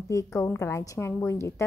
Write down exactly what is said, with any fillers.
ពីកូនកន្លែងឆ្ងាញ់មួយនិយាយទៅ